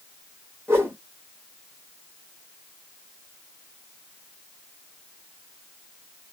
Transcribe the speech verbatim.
(no speech)